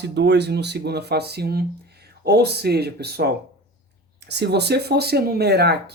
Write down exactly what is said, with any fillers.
dois e no segundo a face um. Ou seja, pessoal, se você fosse enumerar aqui